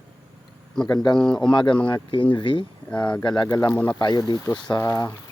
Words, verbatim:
Magandang umaga mga K N V. uh, Gala-gala muna tayo dito sa